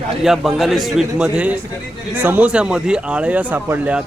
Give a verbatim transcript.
या बंगाली स्वीटमध्ये समोस्यामध्ये आळ्या सापडल्या,